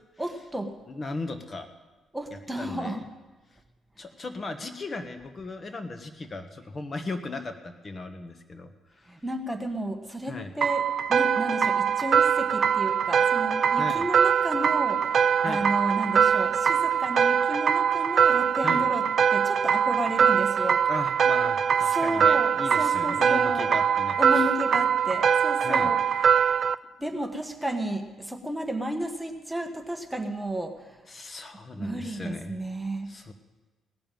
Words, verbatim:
おっと何度とかやったんで、ちょちょっとまあ時期がね、僕が選んだ時期がちょっとほんまに良くなかったっていうのはあるんですけど、なんかでもそれって、はい、な, なんでしょう、一朝一夕っていうか、その雪の中の、はい、あのなんでしょう、静かな雪の中の露天風呂ってちょっと憧れるんですよ。あ、まあ確かにね、いいですよね、趣があってね。趣があって、そうそう、はい、でも確かにそこまでマイナスいっちゃうと確かにもうそうなんですよね。無理ですね。